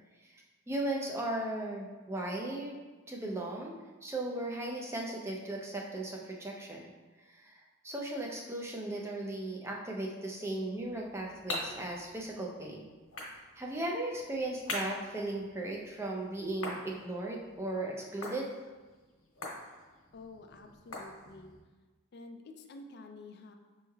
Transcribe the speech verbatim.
Humans are wired to belong, so we're highly sensitive to acceptance of rejection. Social exclusion literally activates the same neural pathways as physical pain. Have you ever experienced that feeling hurt from being ignored or excluded? Oh, absolutely. And it's uncanny, huh?